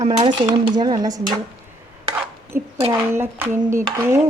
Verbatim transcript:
நம்மளால் செய்ய முடிஞ்சாலும் நல்லா செஞ்சிடும். இப்போ நல்லா கிண்டிட்டு